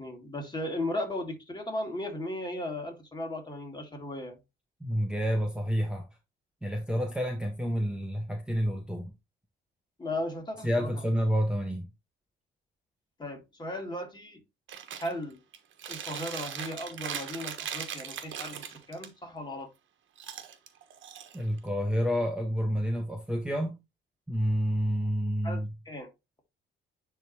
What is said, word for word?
بس المراقبة والديكتاتورية طبعا مية في المية هي ألف وتسعمية وأربعة وتمانين، ده أشهر رواية. إجابة صحيحة. يعني الاختيارات فعلا كان فيهم الحاجتين اللي قلتهم. ما مش محتاج بس هي اختيارات عامة. ألف وتسعمية وأربعة وتمانين. طيب سؤال دلوقتي، هل القاهرة هي أكبر مدينة في أفريقيا من حيث عدد السكان، صح ولا غلط؟ القاهرة أكبر مدينة في أفريقيا. عدد مم... السكان.